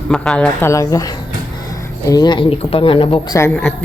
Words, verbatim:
Makalat talaga. Eh nga, hindi ko pa nga nabuksan at